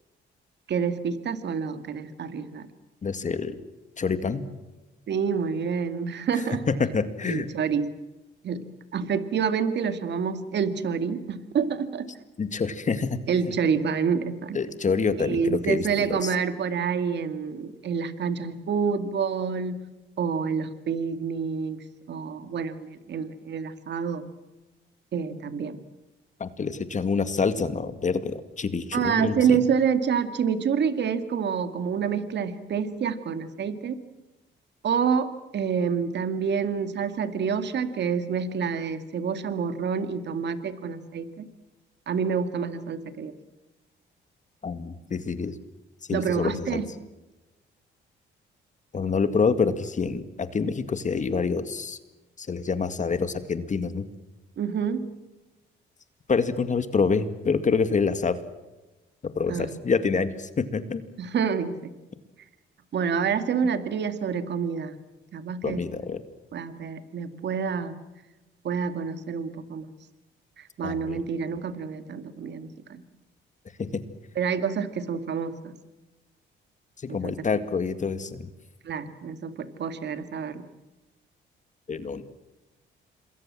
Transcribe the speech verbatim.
¿Querés pistas o lo querés arriesgar? ¿Es el choripán? Sí, muy bien. El chori. El- afectivamente lo llamamos el chori. El chori. El choripán, exacto. El choriotol, Y creo que he se visto suele las. comer por ahí en, en las canchas de fútbol o en los picnics o, bueno, en, en- en el asado eh, también. Ah, que les echan una salsa, ¿no? Verde, ¿no? Chimichurri, Ah, algo se le así. suele echar chimichurri, que es como, como una mezcla de especias con aceite, o em, también salsa criolla, que es mezcla de cebolla, morrón y tomate con aceite. A mí me gusta más la salsa criolla. Ah, sí, sí, sí, sí he ¿Lo visto sobre esa probaste? salsa. Bueno, no lo he probado, pero aquí sí, en, aquí en México sí hay varios, se les llama asaderos argentinos, ¿no? Ujú. Parece que una vez probé, pero creo que fue el asado. No probé Ah. salsa, ya tiene años. Sí. Bueno, a ver, haceme una trivia sobre comida. Capaz Comida, a que ver. pueda ver- me pueda, pueda conocer un poco más. Va, A no, ver. mentira, nunca probé tanto comida mexicana. Pero hay cosas que son famosas. Sí, como el Entonces, taco y todo eso. claro, eso pu- puedo llegar a saberlo. El